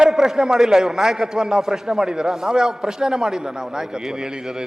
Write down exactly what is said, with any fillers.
ಯಾರು ಪ್ರಶ್ನೆ ಮಾಡಿಲ್ಲ. ಇವ್ರ ನಾಯಕತ್ವ ನಾವು ಪ್ರಶ್ನೆ ಮಾಡಿದಾರ? ನಾವ್ ಯಾವ ಪ್ರಶ್ನೆನೇ ಮಾಡಿಲ್ಲ. ನಾವು ನಾಯಕತ್ವ